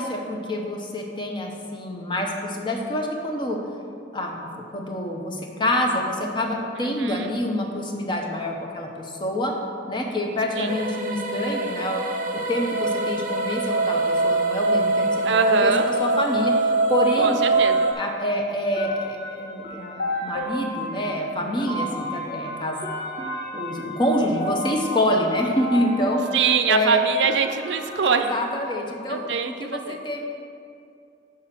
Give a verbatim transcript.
isso é porque você tem assim mais possibilidades, porque eu acho que quando, ah, quando você casa, você acaba tendo ali uma proximidade maior com aquela pessoa, né? Que praticamente um instante, né? O tempo que você tem de convivência com aquela pessoa não é o mesmo tempo que você tem de convivência com a sua família. Porém, com certeza. A, é, é, marido, né? Família, assim, é, casa. O cônjuge, você escolhe, né? Então, sim, a é... família a gente não escolhe. Exatamente. Então, o que você tem